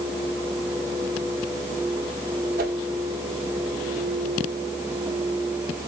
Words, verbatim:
(no speech)